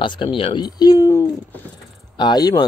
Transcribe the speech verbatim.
Passa caminhão. Aí, mano.